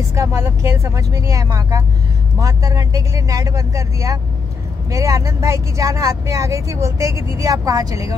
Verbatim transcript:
इसका मतलब खेल समझ में नहीं आया माँ का। बहत्तर घंटे के लिए नेट बंद कर दिया। मेरे आनंद भाई की जान हाथ में आ गई थी। बोलते हैं कि दीदी आप कहाँ चले गए।